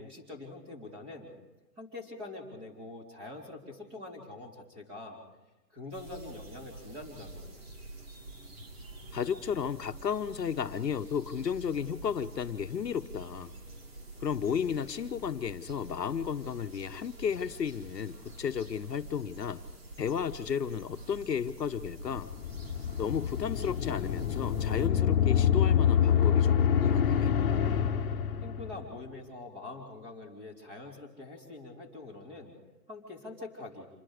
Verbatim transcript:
공식적인 형태보다는 함께 시간을 보내고 자연스럽게 소통하는 경험 자체가 긍정적인 영향을 준다는 점이에요. 가족처럼 가까운 사이가 아니어도 긍정적인 효과가 있다는 게 흥미롭다. 그럼 모임이나 친구 관계에서 마음 건강을 위해 함께 할 수 있는 구체적인 활동이나 대화 주제로는 어떤 게 효과적일까? 너무 부담스럽지 않으면서 자연스럽게 시도할 만한 방법이 좀 궁금하네. 친구나 모임에서 마음 건강을 위해 자연스럽게 할 수 있는 활동으로는 함께 산책하기,